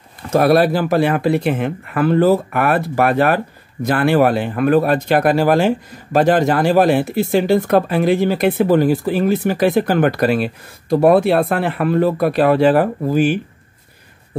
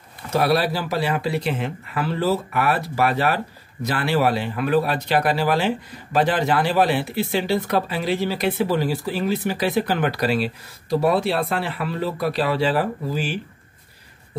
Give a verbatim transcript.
तो अगला एग्जाम्पल यहाँ पे लिखे हैं, हम लोग आज बाजार जाने वाले हैं। हम लोग आज क्या करने वाले हैं, बाजार जाने वाले हैं। तो इस सेंटेंस को आप अंग्रेजी में कैसे बोलेंगे, इसको इंग्लिश में कैसे कन्वर्ट करेंगे, तो बहुत ही आसान है। हम लोग का क्या हो जाएगा, वी,